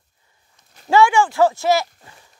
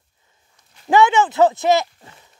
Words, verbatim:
No, don't touch it.